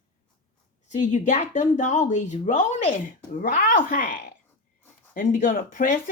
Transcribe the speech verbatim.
See, you got them doggies rolling rawhide. And you're going to press